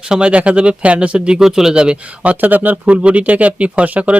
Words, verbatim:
সময় দেখা যাবে ফেয়ারনেসের দিকেও চলে যাবে, অর্থাৎ আপনার ফুল বডিটাকে আপনি ফর্সা করার